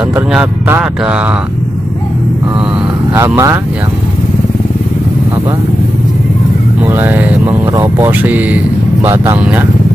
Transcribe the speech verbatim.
dan ternyata ada uh, hama yang apa mulai mengeroposi batangnya.